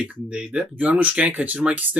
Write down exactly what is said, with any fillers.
şeklindeydi. Görmüşken kaçırmak istemiyorum.